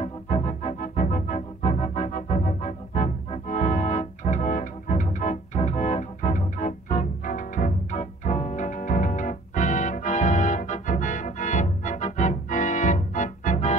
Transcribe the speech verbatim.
(no speech)